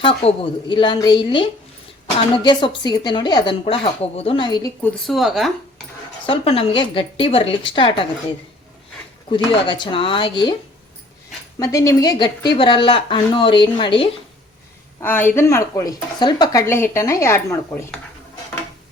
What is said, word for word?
ಹಾಕೋಬೋದು. ಇಲ್ಲಾಂದರೆ ಇಲ್ಲಿ ನುಗ್ಗೆ ಸೊಪ್ಪು ಸಿಗುತ್ತೆ ನೋಡಿ, ಅದನ್ನು ಕೂಡ ಹಾಕೋಬೋದು. ನಾವಿಲ್ಲಿ ಕುದಿಸುವಾಗ ಸ್ವಲ್ಪ ನಮಗೆ ಗಟ್ಟಿ ಬರಲಿಕ್ಕೆ ಸ್ಟಾರ್ಟ್ ಆಗುತ್ತೆ ಇದು ಕುದಿಯುವಾಗ ಚೆನ್ನಾಗಿ. ಮತ್ತು ನಿಮಗೆ ಗಟ್ಟಿ ಬರಲ್ಲ ಅನ್ನೋರು ಏನು ಮಾಡಿ ಇದನ್ನು ಮಾಡ್ಕೊಳ್ಳಿ, ಸ್ವಲ್ಪ ಕಡಲೆ ಹಿಟ್ಟನ್ನು ಆ್ಯಡ್ ಮಾಡ್ಕೊಳ್ಳಿ.